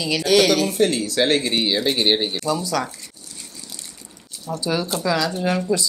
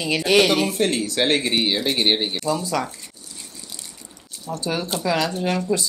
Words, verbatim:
Ele... Tá todo mundo feliz, é alegria, alegria, alegria. Vamos lá. A altura do campeonato já no curso.